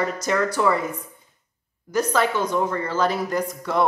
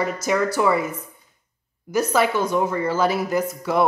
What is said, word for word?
territories. This cycle's over. You're letting this go.